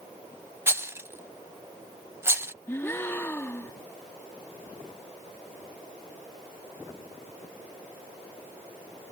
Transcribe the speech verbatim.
(no speech)